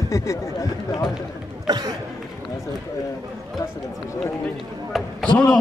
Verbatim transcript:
So,